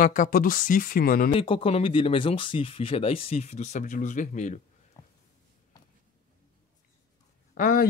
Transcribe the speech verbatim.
a capa do Sif, mano. Eu não sei qual que é o nome dele, mas é um Sif. Jedi Sif, do Sabre de Luz Vermelho. Ah,